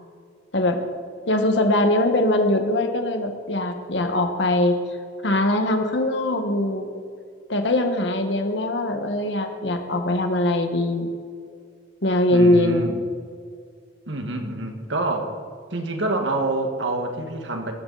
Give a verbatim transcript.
แต่แบบอย่างสุดสัปดาห์นี้มันเป็นวันหยุดด้วยก็เลยแบบอยากอยากออกไปหาอะไรทำข้างนอกดูแต่ก็ยังหาไอเดียไม่ได้ว่าแบบเอออยากอยากออกไปทำอะไรดีแนวเอืย็นมอืมอืมอืมก็จริงๆก็ลองเอาเอาที่พี่ทำไป